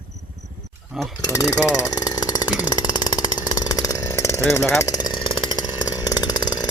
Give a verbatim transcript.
อ๋อตอนนี้ก็ เริ่มแล้วครับ